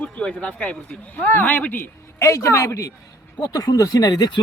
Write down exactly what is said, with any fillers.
পুষ্টি হয়েছে রাস্তায় পুষ্টি মায়াবতী এই যে মায়াবতী কত সুন্দর সিনারি দেখছো